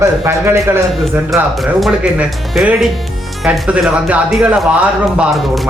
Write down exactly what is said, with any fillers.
பல்கலைக்கழகத்துக்கு சென்ற அப்புறம் உங்களுக்கு என்ன தேடி கற்பதில் வந்து அதிக அளவு ஆர்வம் பாருது ஒரு